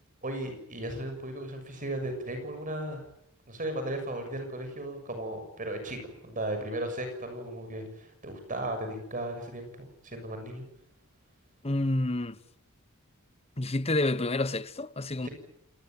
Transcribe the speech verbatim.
Oye, ¿y ya salió un poquito de educación física? ¿Te tenés como alguna, no sé, materia favorita en el colegio? Como, pero de chico, onda, de primero a sexto, algo como que te gustaba, te tincaba en ese tiempo, siendo más niño. Mm, ¿dijiste de primero a sexto? Así como... Sí,